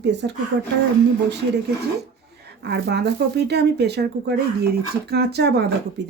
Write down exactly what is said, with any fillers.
pressure কুকারটা এমনি বসিয়ে রেখেছি আর বাঁধাকপিটা আমি প্রেসার কুকারেই দিয়ে দিচ্ছি, কাঁচা বাঁধাকপি